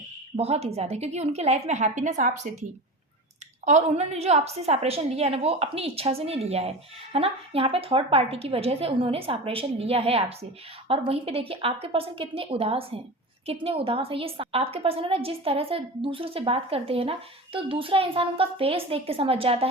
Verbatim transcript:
बहुत ही ज़्यादा, क्योंकि उनकी लाइफ में हैप्पीनेस आपसे थी और उन्होंने जो आपसे सेपरेशन लिया है ना, वो अपनी इच्छा से नहीं लिया है, है ना। यहाँ पे थर्ड पार्टी की वजह से उन्होंने सेपरेशन लिया है आपसे। और वहीं पे देखिए आपके पर्सन कितने उदास हैं, कितने उदास है। ये आपके पर्सन है ना, जिस तरह से दूसरों से बात करते हैं ना, तो दूसरा इंसान उनका फेस देख के समझ जाता है